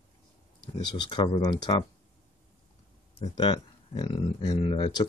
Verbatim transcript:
And this was covered on top like that, and and I took